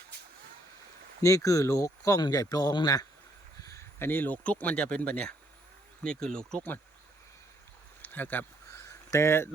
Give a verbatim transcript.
นี่คือโหลกกล้องใหญ่โปร่งนะอันนี้โหลกทุกมันจะเป็นแบบเนี้ยนี่คือโหลกทุกมันนะครับแต่